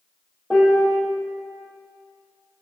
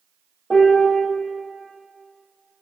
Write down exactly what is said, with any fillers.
(no speech)